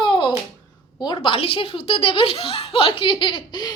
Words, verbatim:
ওর বালিশে শুতে দেবে না।